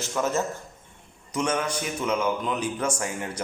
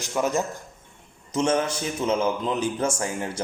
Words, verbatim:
করা যাক। তুলা রাশি, তুলা লগ্ন, লিব্রা সাইনের